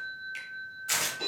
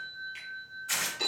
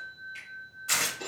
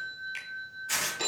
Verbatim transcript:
(no speech)